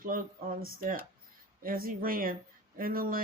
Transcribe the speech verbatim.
plug on the step as he ran in the lane.